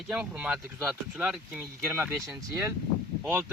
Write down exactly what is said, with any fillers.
Hurmatli kuzatuvchilar, ikki ming yigirma beshinchi yil